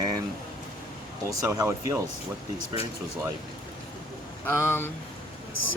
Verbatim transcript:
and also how it feels, what the experience was like. Um,